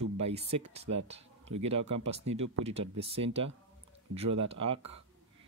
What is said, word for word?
to bisect that. We get our compass needle, put it at the center, draw that arc,